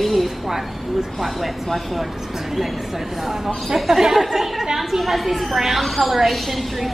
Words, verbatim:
It was quite, it was quite wet, so I thought I'd just kind of maybe soak it up. Bounty, Bounty has this brown coloration through